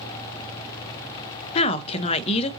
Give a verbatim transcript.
How can I eat a